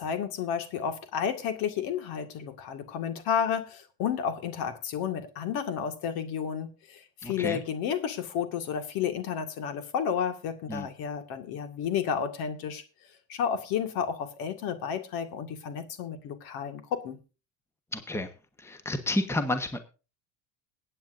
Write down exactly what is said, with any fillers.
zeigen zum Beispiel oft alltägliche Inhalte, lokale Kommentare und auch Interaktion mit anderen aus der Region. Viele Okay. generische Fotos oder viele internationale Follower wirken Hm. daher dann eher weniger authentisch. Schau auf jeden Fall auch auf ältere Beiträge und die Vernetzung mit lokalen Gruppen. Okay. Kritik kann manchmal